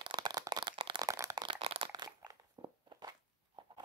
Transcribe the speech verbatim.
(no speech)